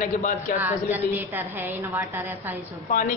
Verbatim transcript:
के बाद क्या फैसिलिटी? जनरेटर है, इन्वर्टर है, सारी सुविधा। पानी